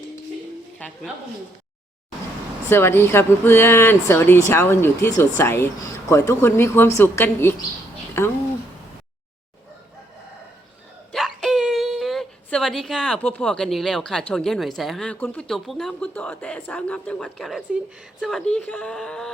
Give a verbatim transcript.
สวัสดีครับเพื่อนๆสวัสดีเช้าวันหยุดที่สดใสขอให้ทุกคนมีความสุขกันอีกเอ้าจ๊ะเอสวัสดีค่ะพบพ่อกันอีกแล้วค่ะช่องยายหน่อยแสนห้าคุณผู้ชมผู้งามคุณต่อแต่สาวงามจังหวัดกาฬสินธุ์สวัสดีค่ะ